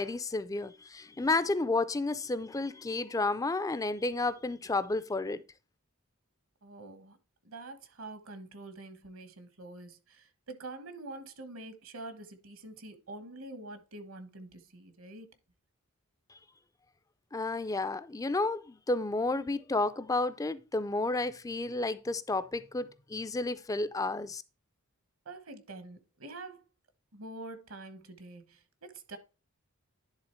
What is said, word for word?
Very severe. Imagine watching a simple K drama and ending up in trouble for it. Oh, that's how controlled the information flow is. The government wants to make sure the citizens see only what they want them to see, right? Uh, yeah, you know, the more we talk about it, the more I feel like this topic could easily fill hours. Perfect then. We have more time today. Let's